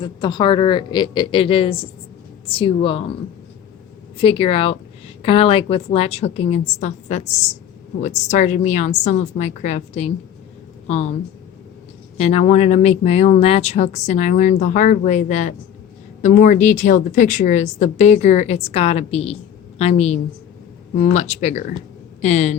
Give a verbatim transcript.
the harder it, it is to um, figure out. Kind of like with latch hooking and stuff. That's what started me on some of my crafting. Um, and I wanted to make my own latch hooks, and I learned the hard way that the more detailed the picture is, the bigger it's gotta be. I mean, much bigger. And